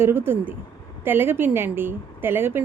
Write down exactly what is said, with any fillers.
దొరుకుతుంది. తెలగపిండి అండి. తెలగపిండి